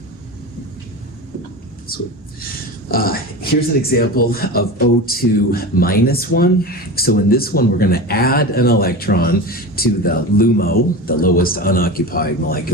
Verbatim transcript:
Sweet. Uh, here's an example of O two minus one. So in this one, we're going to add an electron to the LUMO, the lowest unoccupied molecular